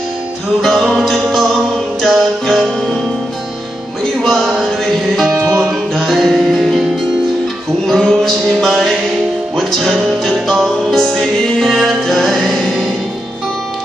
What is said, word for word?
ถ้าเราจะต้องจากกันไม่ว่าด้วยเหตุผลใดคงรู้ใช่ไหมว่าฉันจะต้องเสียใจ